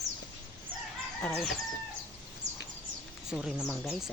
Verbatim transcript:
Aray. Sorry naman guys.